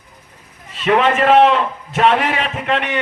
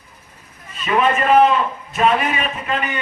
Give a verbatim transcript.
शिवाजीराव जावीर या ठिकाणी